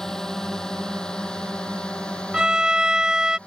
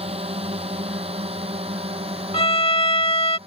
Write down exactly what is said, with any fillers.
(no speech)